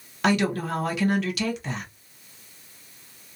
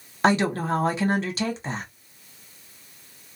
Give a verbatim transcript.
I don't know how I can undertake that.